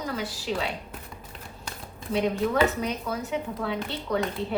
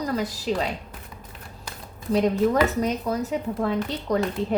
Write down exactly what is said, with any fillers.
नमः शिवाय। मेरे व्यूअर्स में कौन से भगवान की क्वालिटी है